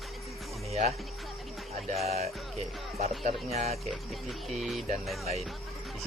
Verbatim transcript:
ini ya, ada kayak barternya, kayak activity dan lain-lain.